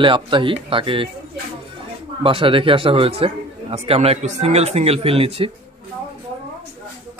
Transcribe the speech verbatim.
আপতাহি তাকে বাসায় রেখে আসা হয়েছে। আজকে আমরা একটু সিঙ্গেল সিঙ্গেল ফিল নিচ্ছি।